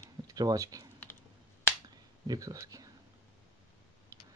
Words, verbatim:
Открывачки. Виксовские.